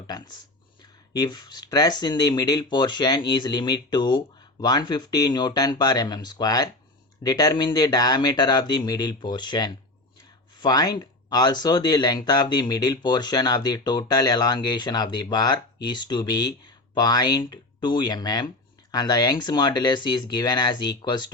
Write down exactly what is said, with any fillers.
newtons. If stress in the middle portion is limited to one hundred fifty newton per mm square, determine the diameter of the middle portion. Find also the length of the middle portion of the total elongation of the bar is to be zero point two millimeters and the Young's modulus is given as equals to